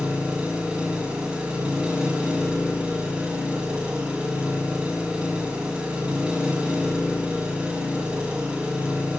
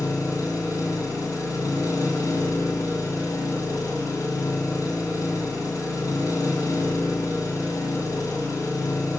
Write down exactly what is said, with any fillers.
(no speech)